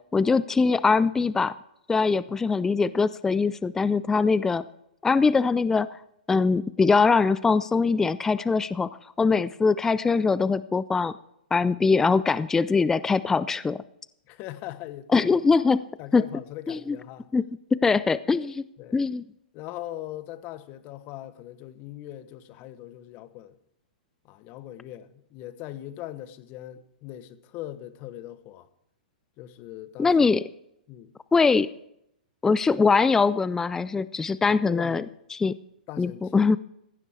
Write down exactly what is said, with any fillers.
我就听 R and B 吧，虽然也不是很理解歌词的意思，但是他那个 R and B 的他那个嗯比较让人放松一点。开车的时候，我每次开车的时候都会播放 R and B，然后感觉自己在开跑车。也挺有想开跑车的感觉哈。对，对，然后在大学的话，可能就音乐就是还有一种就是摇滚啊，摇滚乐也在一段的时间内是特别特别的火，就是当时那你嗯会，我是玩摇滚吗？还是只是单纯的听？单你不？身听，